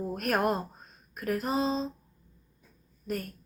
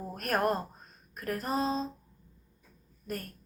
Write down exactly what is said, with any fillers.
해요. 그래서 네